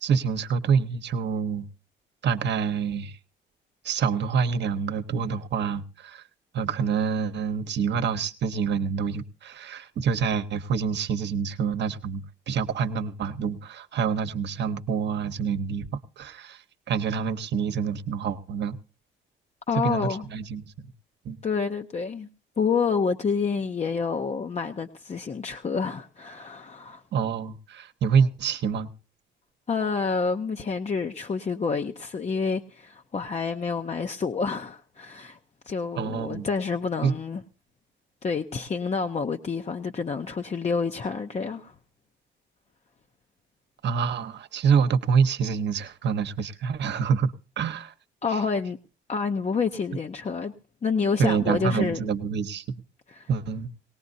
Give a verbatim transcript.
自行车队就大概少的话一两个，多的话，呃，可能几个到十几个人都有，就在附近骑自行车那种比较宽的马路，还有那种山坡啊之类的地方，感觉他们体力真的挺好的，这边人都挺哦，爱健身。嗯对对对，不过我最近也有买个自行车，哦，你会骑吗？呃，目前只出去过一次，因为我还没有买锁，就哦，暂时不嗯能对停到某个地方，就只能出去溜一圈儿这样。啊，其实我都不会骑自行车呢，说起来。哦，你啊，你不会骑自行车，那你有对，想过两个轮子就是的不会骑。嗯，